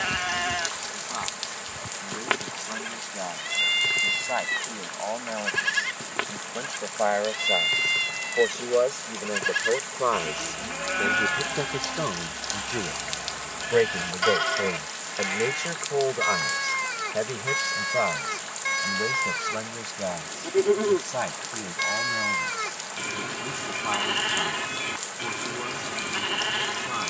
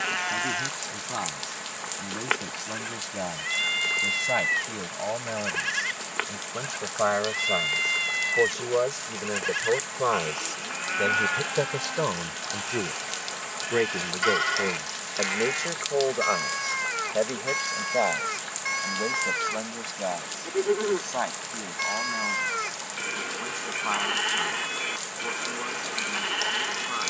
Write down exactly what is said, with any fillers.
hits and calms, embrace the splendor of skies, recite, heal all melodies, and quench the fire of sighs. For she was, even as the poet cries, then he picked up a stone and threw it, breaking the gate free. And nature cold eyes, heavy hips and thighs, embrace the splendor skies, recite, heal all melodies, and quench the fire of sighs. For she was, even as the poet cries,